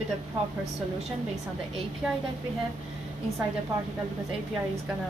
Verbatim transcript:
the proper solution based on the A P I that we have inside the particle, because A P I is gonna